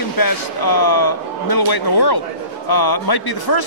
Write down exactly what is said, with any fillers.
best uh, middleweight in the world. Uh, might be the first